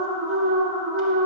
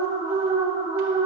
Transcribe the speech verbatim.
(no speech)